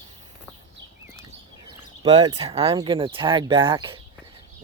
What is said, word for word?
But I'm gonna tag back